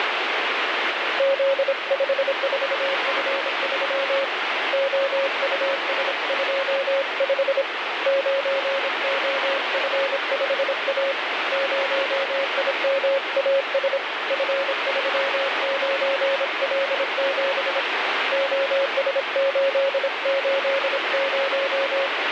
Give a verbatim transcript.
(no speech)